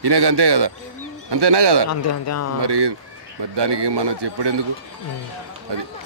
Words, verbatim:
ఈయనకు అంతే కదా, అంతేనా కదా? మరి మరి దానికి మనం చెప్పేందుకు అది